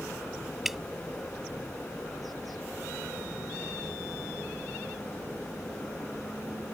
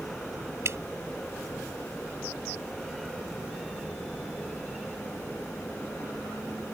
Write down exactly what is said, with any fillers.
(no speech)